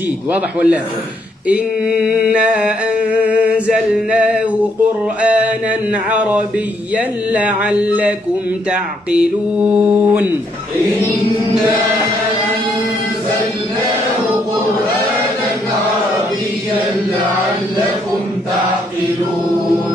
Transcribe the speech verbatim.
واضح ولا؟ إنا أنزلناه قرآنا عربيا لعلكم تعقلون. إنا أنزلناه قرآنا عربيا لعلكم تعقلون.